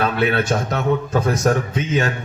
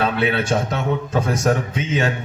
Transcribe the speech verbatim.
नाम लेना चाहता हूं प्रोफेसर वी एन